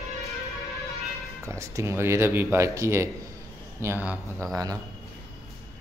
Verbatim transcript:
Casting वगैरह भी बाकी है यहाँ लगाना।